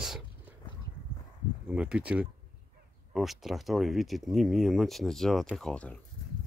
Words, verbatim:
me pyetili, als tractor witit niet meer nutje het zo te koten.